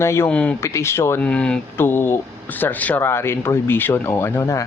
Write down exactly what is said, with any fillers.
na yung petition to certiorari and prohibition o ano na.